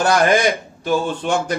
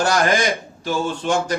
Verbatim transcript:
है तो उस वक्त